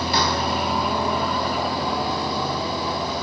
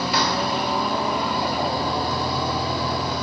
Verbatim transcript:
(no speech)